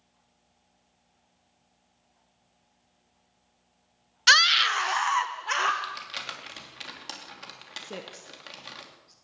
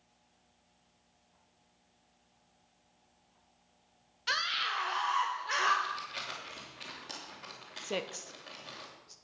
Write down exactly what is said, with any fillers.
Six.